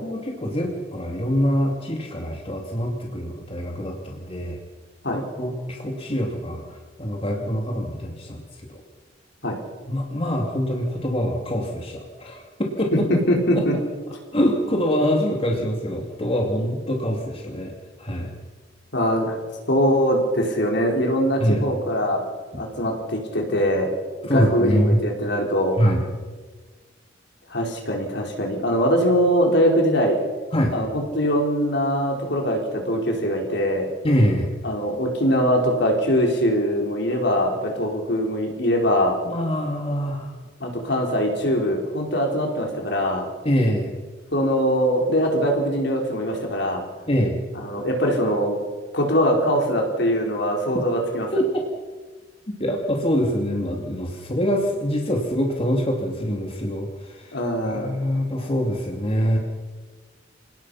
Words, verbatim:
結構全国からいろんな地域から人集まってくる大学だったんで、はい、帰国子女とかあの外国の方もいたりしたんですけど、はい、ま, まあ本当に言葉はカオスでした。言葉の話ばっかりしてますけど、言葉は本当カオスでしたね。はい。あ、そうですよね。いろんな地方から集まってきてて、外国に向いてってなると、はい、確かに確かに。あの私も大学時代、はい、あの本当いろんなところから来た同級生がいて、えー、あの沖縄とか九州もいれば、やっぱり東北もいれば、あ, あと関西中部、本当に集まってましたから、えー、そのであと外国人留学生もいましたから、えー、あのやっぱりその言葉がカオスだっていうのは想像がつきます。やっぱそうですね。まあ、それが実はすごく楽しかったりするんですけど、ああ、やっぱそうですよね。